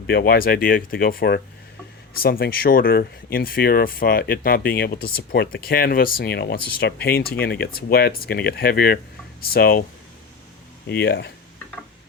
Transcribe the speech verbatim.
It'd be a wise idea to go for something shorter in fear of uh, it not being able to support the canvas, and you know, once you start painting and it gets wet, it's going to get heavier. So yeah,